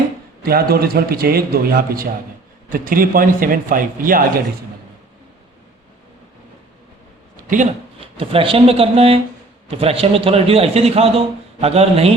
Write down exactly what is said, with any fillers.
तो यहाँ दो डेसिमल पीछे, एक दो यहाँ पीछे आ गए, तो थ्री पॉइंट सेवन फाइव ये आ गया डेसिमल में। ठीक है ना। तो फ्रैक्शन में करना है तो फ्रैक्शन में थोड़ा रिड्यूस ऐसे दिखा दो, अगर नहीं